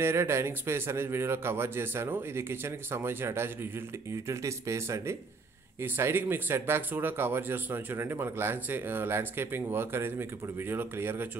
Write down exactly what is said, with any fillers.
Area dining space అనేది వీడియోలో cover చేశాను. ఇది కిచెన్కి సంబంధించిన అటాచ్డ్ యూటిలిటీ యూటిలిటీ స్పేస్ అండి. ఈ సైడ్కి మీకు సెట్ బ్యాక్స్ కూడా కవర్ చేస్తున్నాను చూడండి. మనకు ల్యాండ్స్కే ల్యాండ్స్కేపింగ్ వర్క్ అనేది మీకు ఇప్పుడు వీడియోలో క్లియర్గా చూ